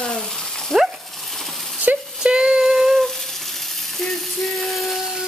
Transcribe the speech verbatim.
Look! Choo-choo! Choo-choo!